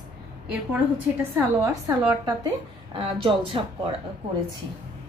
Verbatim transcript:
এরপরে হচ্ছে এটা সালোয়ার, সালোয়ারটাতে জলছাপ করেছি।